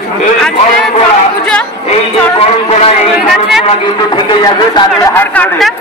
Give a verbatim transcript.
আজকে চড়ক পূজা চড়ক পূজা হয়ে গেছে।